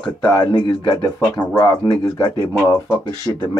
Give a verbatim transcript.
Qatar niggas got that fucking rock niggas got that motherfucking shit that make